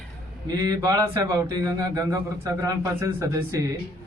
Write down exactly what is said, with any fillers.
मी बाळासाहेब आवटे गंगा गंगापूरचा ग्रामपंचायत सदस्य आहे.